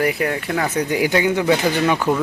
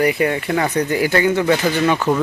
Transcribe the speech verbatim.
দেখে এখানে আছে যে এটা কিন্তু ব্যথার জন্য খুবই